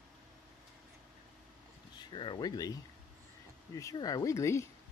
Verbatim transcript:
Sure are wiggly. You sure are wiggly.